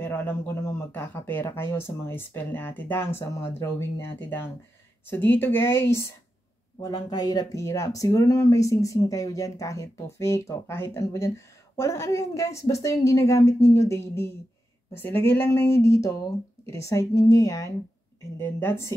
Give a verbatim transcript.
Pero alam ko naman magkakapera kayo sa mga spell ni Ate Dang, sa mga drawing ni Ate Dang. So dito guys, walang kahirap-hirap. Siguro naman may sing-sing kayo dyan kahit po fake o kahit ano ba dyan. Walang ano yan guys, basta yung ginagamit ninyo daily. Basta ilagay lang ninyo dito, i-recite ninyo yan, and then that's it.